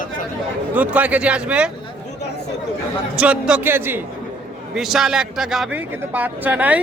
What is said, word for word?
দুধ কয় কেজি আসবে? চোদ্দ কেজি। বিশাল একটা গাভী, কিন্তু বাচ্চা নাই।